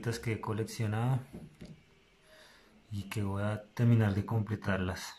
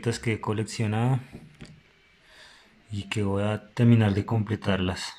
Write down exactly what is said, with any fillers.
que he coleccionado y que voy a terminar de completarlas.